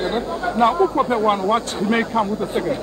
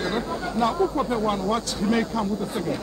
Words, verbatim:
Now, who one? Watch, he may come with a second.